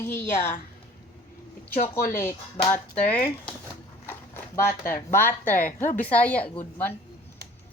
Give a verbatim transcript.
Hiya. Chocolate. Butter. Butter. Butter. Huh, Bisaya. Good man.